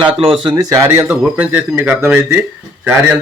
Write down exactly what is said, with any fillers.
Cloth లో వస్తుంది. శారీ అంతా ఓపెన్ చేసి మీకు అర్థమైంది. శారీ